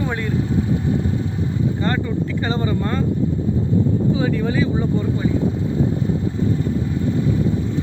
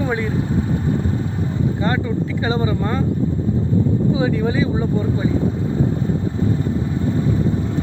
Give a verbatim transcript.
வழி இருக்குது, காட்டு ஒட்டி கிளம்புறமா முப்பது அடி வழி உள்ளே போகிறக்கு வழி இருக்குது.